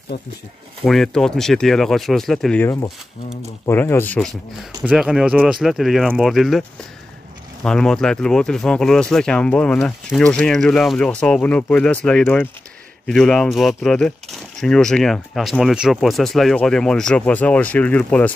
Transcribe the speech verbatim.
oltmish yetti o'n yetti oltmish yettiga aloqa qilasizlar, Telegram bor. Bor, yozishaversin. O'sha yaqin yozaverasizlar, Telegram bor deyildi. Ma'lumotlar aytilib bo'ldi, telefon qilaverasizlar, kam bor. Mana shunga o'xshagan videolarimiz yoqsa obuna bo'lib qo'yinglar, sizlarga doim videolarimiz bo'lib turadi. Shunga o'xshagan yaxshi molni uchrab qolsa, sizlarga yoqadigan molni uchrab qolsa, olishga ulgurib qolasizlar.